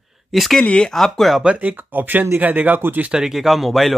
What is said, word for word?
इसके लिए आपको यहाँ पर एक ऑप्शन दिखाई देगा कुछ इस तरीके का मोबाइल